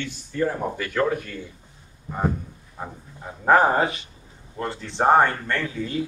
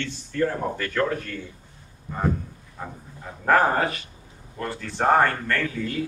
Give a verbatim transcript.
This theorem of De Giorgi and, and, and Nash was designed mainly